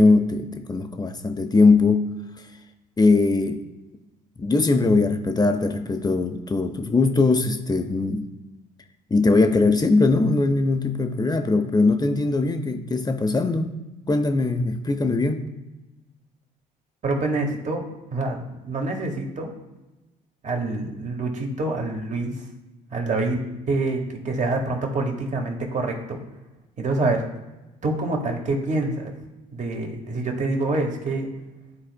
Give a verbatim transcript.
te, te conozco bastante tiempo. Eh, yo siempre voy a respetarte, respeto todos tus gustos, este, y te voy a querer siempre, ¿no? No hay ningún tipo de problema, pero, pero no te entiendo bien qué, qué está pasando. Cuéntame, explícame bien. Pero pues necesito, o sea, no necesito al Luchito, al Luis, al David, eh, que, que sea de pronto políticamente correcto. Entonces, a ver, tú como tal, ¿qué piensas de, de si yo te digo, es que